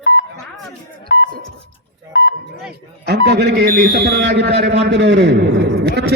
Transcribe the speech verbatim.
ಅಂಕ ಗಳಿಕೆಯಲ್ಲಿ ಸಫಲರಾಗಿದ್ದಾರೆ ಮಾತನವರು.